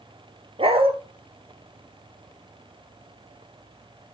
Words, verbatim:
(no speech)